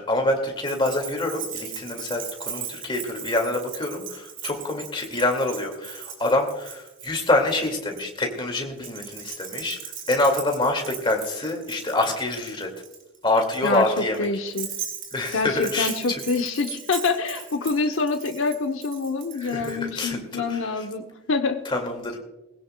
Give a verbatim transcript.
Ama ben Türkiye'de bazen görüyorum. LinkedIn'de mesela konumu Türkiye yapıyorum. İlanlara bakıyorum. Çok komik ilanlar oluyor. Adam yüz tane şey istemiş. Teknolojinin bilmediğini istemiş. En altında maaş beklentisi işte asgari ücret. Artı yol, ya, artı çok yemek. Değişik. Gerçekten çok değişik. Bu konuyu sonra tekrar konuşalım, olur mu? Cevabım için gitmem lazım. Tamamdır.